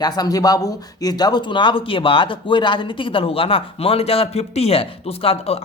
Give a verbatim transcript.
क्या समझे बाबू? ये जब चुनाव के बाद कोई राजनीतिक दल होगा ना, मान लीजिए अगर फिफ्टी है तो उसका